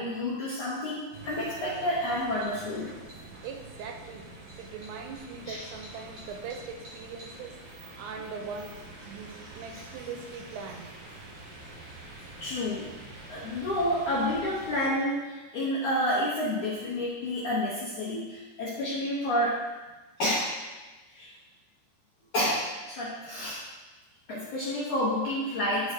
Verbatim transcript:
you to something unexpected and wonderful. Exactly. It reminds me that sometimes the best experiences aren't the ones you meticulously plan. True. Though a bit of planning in uh, is a definitely a necessary, especially for sorry, especially for booking flights